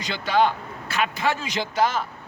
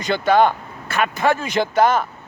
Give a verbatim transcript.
주셨다, 갚아주셨다.